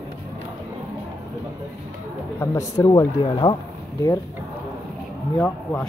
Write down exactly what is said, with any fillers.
اما السروال ديالها داير مية وعشرة.